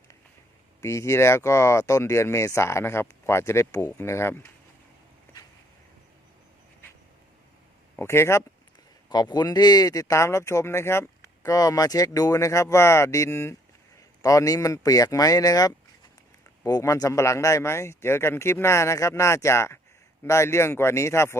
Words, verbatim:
ปีที่แล้วก็ต้นเดือนเมษานะครับกว่าจะได้ปลูกนะครับโอเคครับขอบคุณที่ติดตามรับชมนะครับก็มาเช็คดูนะครับว่าดินตอนนี้มันเปียกไหมนะครับปลูกมันสำปะหลังได้ไหมเจอกันคลิปหน้านะครับน่าจะได้เรื่องกว่านี้ถ้าฝน